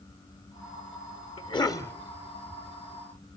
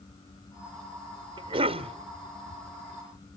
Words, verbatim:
(no speech)